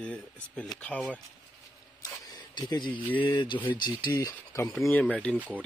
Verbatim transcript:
ये इस पे लिखा हुआ है, ठीक है जी। ये जो है जीटी कंपनी है, मेड इन कोरिया।